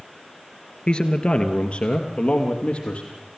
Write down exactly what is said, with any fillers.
He's in the dining room, sir, along with mistress.